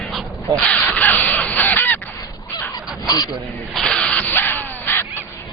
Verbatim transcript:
Oh.